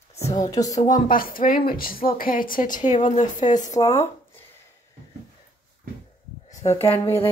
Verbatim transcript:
So just the one bathroom, which is located here on the first floor. So again, really